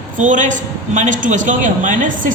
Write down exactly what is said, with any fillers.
four x minus two x क्या हो गया माइनस सिक्स